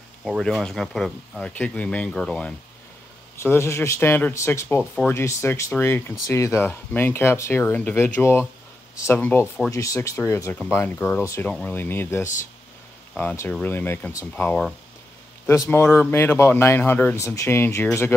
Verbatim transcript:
what we're doing is we're going to put a, a Kegley main girdle in. So this is your standard six bolt four G six three. You can see the main caps here are individual. seven bolt four G six three is a combined girdle, so you don't really need this uh, until you're really making some power. This motor made about nine hundred and some change years ago.